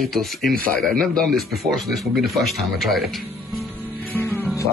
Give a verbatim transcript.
Inside. I've never done this before, so this will be the first time I try it.